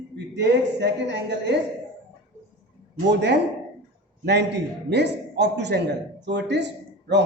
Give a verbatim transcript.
we take second angle is more than ninety, means obtuse angle, so it is